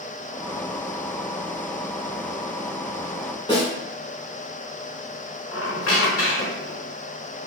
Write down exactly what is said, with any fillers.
(no speech)